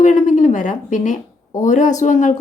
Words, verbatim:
വേണമെങ്കിലും വരാം. പിന്നെ ഓരോ അസുഖങ്ങൾക്കും